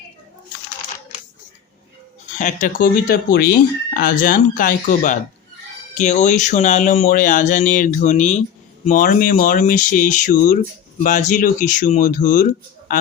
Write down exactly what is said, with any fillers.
একটা কবিতা পড়ি। আজান কায়কোবাদ। কে ওই শোনালো মোরে আজানের ধ্বনি, মর্মে মর্মে সেই সুর বাজিল কি সুমধুর।